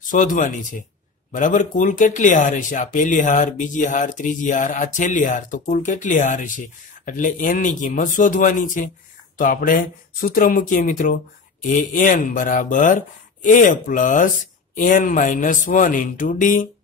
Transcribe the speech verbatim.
શોધવાની છે, બરાબર. કુલ કેટલી હાર હશે? આ પહેલી હાર, બીજી હાર, ત્રીજી હાર, આ છેલ્લી હાર, તો કુલ કેટલી હાર હશે? એટલે એન ની કિંમત શોધવાની છે. તો આપણે સૂત્ર મૂકીએ મિત્રો, એ એન બરાબર એ plus N minus one into D.